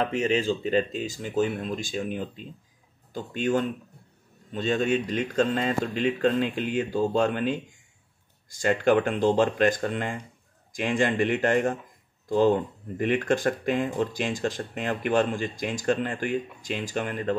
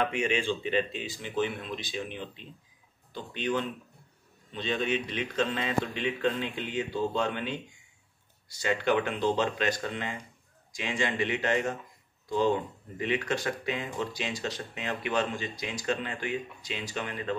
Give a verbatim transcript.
काफ़ी रेज होती रहती है, इसमें कोई मेमोरी सेव नहीं होती है। तो पी वन मुझे अगर ये डिलीट करना है तो डिलीट करने के लिए दो बार मैंने सेट का बटन दो बार प्रेस करना है, चेंज एंड डिलीट आएगा तो डिलीट कर सकते हैं और चेंज कर सकते हैं। अब की बार मुझे चेंज करना है तो ये चेंज का मैंने दबा